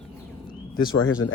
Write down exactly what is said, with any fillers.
This right here is an